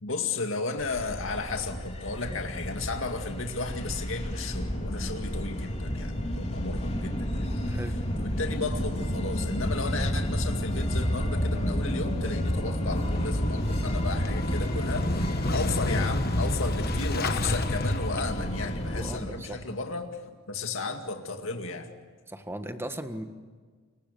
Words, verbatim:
بص، لو انا على حسب كنت اقول لك على حاجه. انا ساعات ببقى في البيت لوحدي بس جاي من الشغل، وانا شغلي طويل جدا يعني ببقى مرهق جدا جدا. حلو. فبالتالي بطلب وخلاص. انما لو انا قاعد مثلا في البيت زي النهارده كده، من اول اليوم تلاقيني طبخت على طول. لازم اطبخ انا بقى حاجه كده كلها. اوفر يا عم، اوفر بكتير واحسن كمان وامن. يعني بحس ان وعندك بحبش صح. اكل بره، بس ساعات بضطر له يعني. صح، وعندك انت اصلا